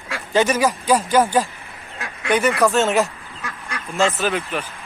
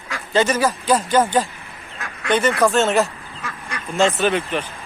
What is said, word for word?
Gel gidelim gel gel gel gel. Gel gidelim kazan yanına gel. Bunlar sıra bekliyor.